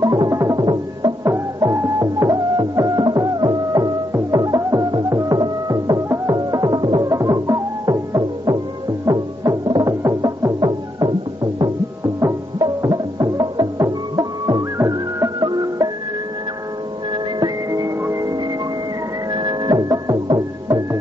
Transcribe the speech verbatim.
(no speech)